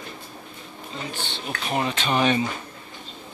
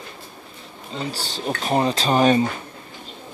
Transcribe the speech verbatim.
Once upon a time